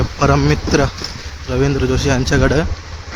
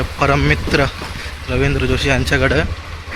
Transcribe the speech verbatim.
परममित्र रवींद्र जोशी यांच्याकडं